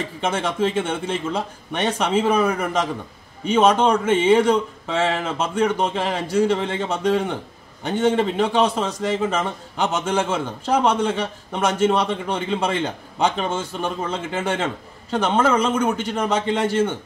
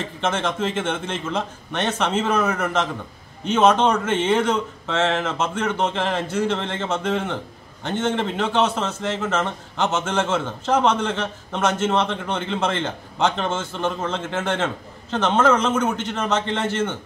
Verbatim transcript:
കട കത്തിവയ്ക്കുന്ന തരത്തിലേക്കുള്ള നയ സമീപനമാണ് ഉണ്ടാക്കുന്നത്. ഈ വാട്ടർ അതോറിറ്റിയുടെ ഏത് പിന്നെ പദ്ധതി എടുത്ത് നോക്കിയാൽ അഞ്ചിന്റെ പേരിലേക്ക് പദ്ധതി വരുന്നത്. അഞ്ച് തെങ്ങിന്റെ പിന്നോക്കാവസ്ഥ മനസ്സിലാക്കിക്കൊണ്ടാണ് ആ പദ്ധതിയിലൊക്കെ വരുന്നത്. പക്ഷെ ആ പദ്ധതിയിലൊക്കെ നമ്മൾ അഞ്ചിന് മാത്രം കിട്ടുന്ന ഒരിക്കലും പറയില്ല. ബാക്കിയുള്ള പ്രദേശത്തുള്ളവർക്ക് വെള്ളം കിട്ടേണ്ടത് തന്നെയാണ്. പക്ഷെ നമ്മളെ വെള്ളം കൂടി മുട്ടിച്ചിട്ടാണ് ബാക്കിയെല്ലാം ചെയ്യുന്നത്.